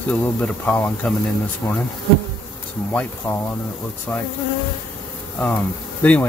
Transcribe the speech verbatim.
See a little bit of pollen coming in this morning. Some white pollen, it looks like. Um, but anyway.